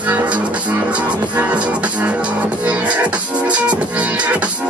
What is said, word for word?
(no speech)